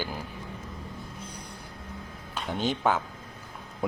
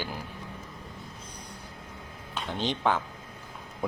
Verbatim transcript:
อันนี้ปรับ